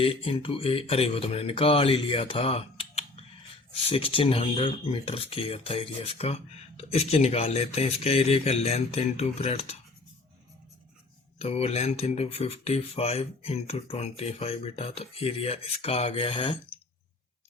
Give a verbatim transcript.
ए into ए, अरे वो तो मैंने निकाल ही लिया था, सिक्सटीन हंड्रेड मीटर स्क्वायर था एरिया इसका। तो इसके निकाल लेते हैं, इसका एरिया का लेंथ इंटू ब्रेड्थ, तो वो length into fifty five into twenty five बेटा, तो एरिया इसका आ गया है